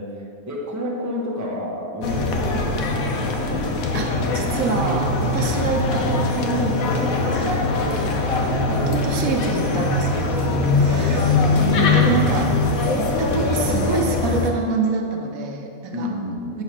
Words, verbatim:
え、コモコモとかは見ないですか？実は私の歌は京都市立にいたんですけど、なんかすごいスパルタな感じだったので、なんうかん。抜